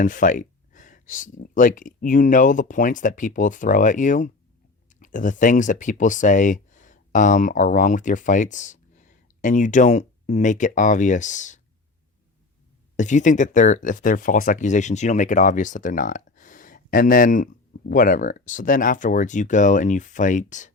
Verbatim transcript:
and fight. Like, you know, the points that people throw at you, the things that people say um, are wrong with your fights, and you don't make it obvious. If you think that they're, if they're false accusations, you don't make it obvious that they're not. And then, whatever. So then afterwards, you go and you fight